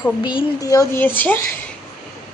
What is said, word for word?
বিল দিয়েও দিয়েছে।